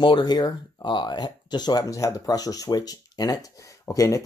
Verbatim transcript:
motor here uh, just so happens to have the pressure switch in it. Okay, Nick